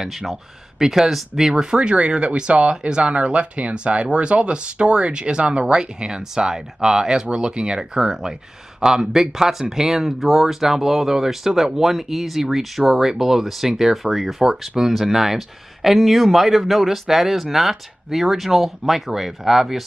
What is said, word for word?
dimensional, because the refrigerator that we saw is on our left-hand side, whereas all the storage is on the right-hand side, uh, as we're looking at it currently. Um, big pots and pan drawers down below, though there's still that one easy reach drawer right below the sink there for your forks, spoons, and knives. And you might have noticed that is not the original microwave. Obviously,